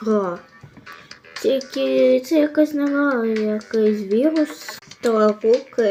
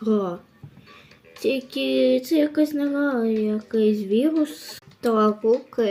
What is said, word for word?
Про. Тільки це якась нова, якийсь вірус, талапуки.